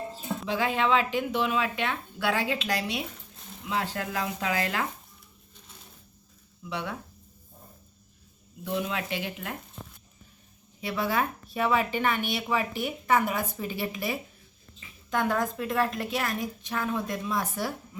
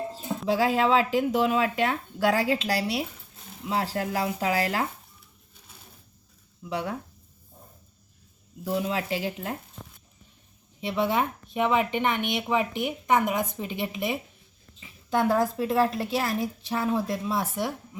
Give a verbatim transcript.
बघा ह्या वाटेन दोन वाट्या गरा घेतलाय मी माशाला लावून तळायला. बघा दोन वाट्या घेतल्या. हे बघा ह्या वाटेन आणि एक वाटी तांदळाचं पीठ घेतले. तांदळाचं पीठ घातलं की आणि छान होतात मासं.